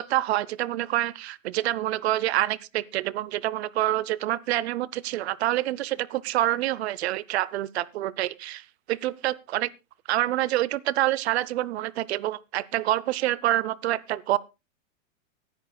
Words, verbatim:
হয় যেটা মনে করেন যেটা মনে করো যে আনএক্সপেক্টেড এবং যেটা মনে করো যে তোমার প্ল্যানের মধ্যে ছিল না, তাহলে কিন্তু সেটা খুব স্মরণীয় হয়ে যায় ওই ট্রাভেলটা পুরোটাই। ওই ট্যুরটা অনেক, আমার মনে হয় যে ওই ট্যুরটা তাহলে সারা জীবন মনে থাকে এবং একটা গল্প শেয়ার করার মতো একটা গল্প